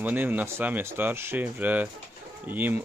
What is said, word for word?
Вони в нас самі старші, вже їм